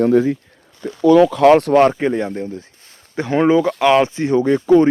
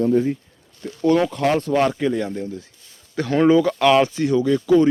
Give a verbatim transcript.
ਹੁੰਦੇ ਸੀ ਤੇ ਉਦੋਂ ਖਾਲ ਸਵਾਰ ਕੇ ਲੈ ਜਾਂਦੇ ਹੁੰਦੇ ਸੀ ਤੇ ਹੁਣ ਲੋਕ ਆਲਸੀ ਹੋ ਗਏ, ਘੋਰੀ